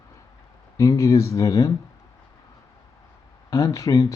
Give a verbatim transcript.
İngilizlerin entry into